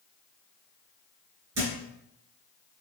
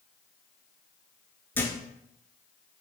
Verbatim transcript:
(no speech)